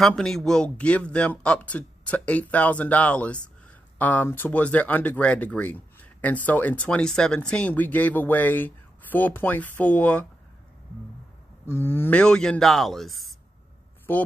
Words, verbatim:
company will give them up to, to eight thousand dollars um, towards their undergrad degree. And so in twenty seventeen, we gave away four point four million dollars.